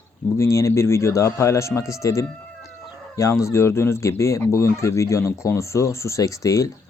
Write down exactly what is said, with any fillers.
Bugün yeni bir video daha paylaşmak istedim. Yalnız gördüğünüz gibi bugünkü videonun konusu Sussex değil,